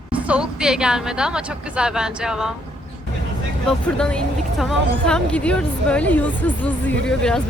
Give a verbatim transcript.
Soğuk diye gelmedi ama çok güzel bence hava. Vapurdan indik, tamam mı? Tam gidiyoruz böyle. Yunus hızlı hızlı yürüyor biraz.